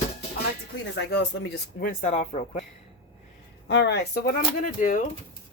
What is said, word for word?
I like to clean as I go, so let me just rinse that off real quick. All right, so what I'm going to do